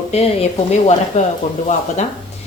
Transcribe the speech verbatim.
போட்டு எப்போவுமே உரப்பை கொண்டு வா, அப்போ தான்